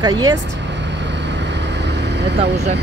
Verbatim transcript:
есть. Это уже